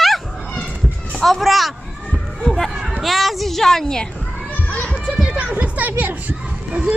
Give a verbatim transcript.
Dobra. Ja zjeżdżalnie. Ale poczekaj tam, że staj pierwszy.